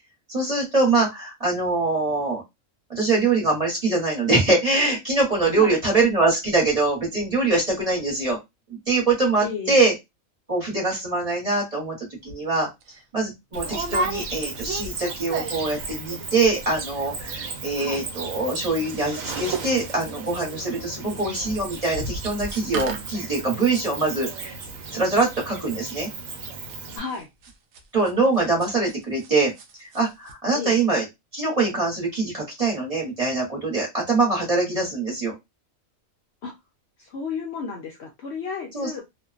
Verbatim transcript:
そうすると、ま、あの、私は料理があんまり好きじゃないので、キノコの料理をはい。食べるのは好きだけど、別に料理はしたくないんですよ。っていうこともあっええええ。て、こう筆が進まないなと思った時には、まず、もう適当に、えっと、椎茸をこうやって煮て、あの、えっはい。と、醤油で味付けして、あの、ご飯乗せるとすごく美味しいよみたいな適当な記事を記事というか文章をまず、つらつらっと書くんですね。はい。と、脳が騙されてくれて、あ、あなたええ。今、キノコに関する記事書きたいのね、みたいなことで頭が働き出すんですよ。あ、そういうもんなんですか。とりあえそうすず